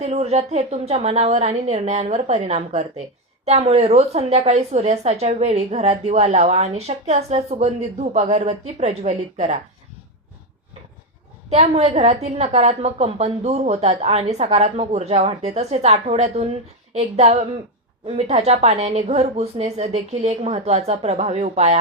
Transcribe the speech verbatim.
ऊर्जा थेट तुमच्या मनावर आणि निर्णयांवर परिणाम करते. त्यामुळे रोज संध्याकाळी सूर्यास्ताच्या वेळी घरात दिवा लावा आणि शक्य असल्यास सुगंधित धूप अगरबत्ती प्रज्वलित करा. त्यामुळे घरातील नकारात्मक कंपन दूर होतात आणि सकारात्मक ऊर्जा वाढते. तसेच आठवड्यातून एकदा मिठाच्या पाण्याने घर पुसणे देखील एक महत्त्वाचा प्रभावी उपाय आहे.